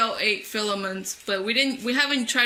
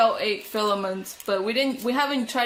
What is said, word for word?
eight filaments, but we didn't we haven't tried